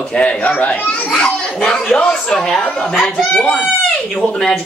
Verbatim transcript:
Okay, all right. Now we also have a magic wand. Can you hold the magic